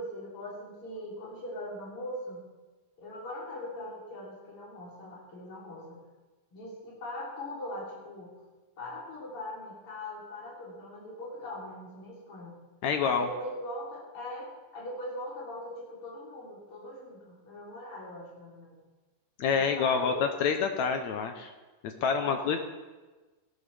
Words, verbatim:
se ele falou assim que quando chegou a hora do almoço, eu agora não lembro pra que horas que ele almoça lá, que eles almoçam. Disse que para tudo lá, tipo, para tudo, para mercado, para tudo, pelo menos em Portugal, né? Não sei na Espanha. É Aí igual. depois volta, é, aí depois volta, volta, tipo, todo mundo, todo junto, no mesmo horário, eu acho, mais ou menos. É, é igual, Para volta às tudo. três da tarde, eu acho. Eles param umas duas.